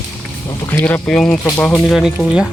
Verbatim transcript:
Napakahirap po yung trabaho nila ni Kuya.